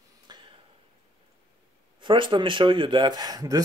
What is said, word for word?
First, let me show you that this